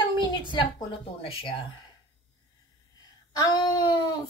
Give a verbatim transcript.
Ilang minutes lang po luto na siya. Ang